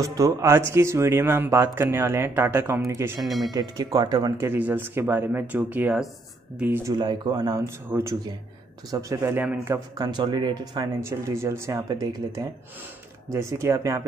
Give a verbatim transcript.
दोस्तों आज की इस वीडियो में हम बात करने वाले हैं टाटा कम्युनिकेशन लिमिटेड के क्वार्टर वन के रिजल्ट्स के बारे में, जो कि आज बीस जुलाई को अनाउंस हो चुके हैं। तो सबसे पहले हम इनका कंसोलिडेटेड फाइनेंशियल रिजल्ट्स यहाँ पे देख लेते हैं। जैसे कि आप यहाँ पे